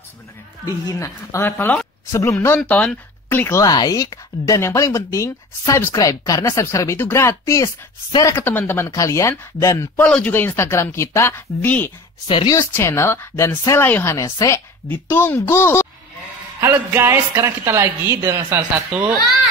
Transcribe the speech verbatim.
sebenarnya. Dihina. Uh, tolong sebelum nonton klik like dan yang paling penting subscribe karena subscribe itu gratis. Share ke teman-teman kalian dan follow juga Instagram kita di Serius Channel dan Sela Yohanese. Ditunggu. Halo guys, sekarang kita lagi dengan salah satu